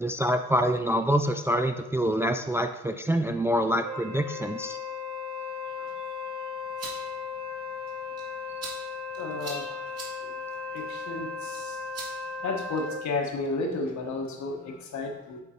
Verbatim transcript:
The sci-fi novels are starting to feel less like fiction and more like predictions. Uh, Predictions. That's what scares me a little, but also excites me.